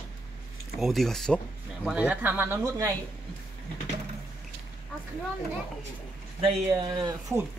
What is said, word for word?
어디 갔어? bọn này nó tham ăn nó nuốt ngay. Đây uh, food